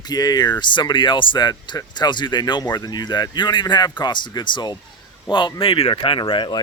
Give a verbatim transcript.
P A or somebody else that t- tells you they know more than you, that you don't even have cost of goods sold. Well, maybe they're kind of right. Like,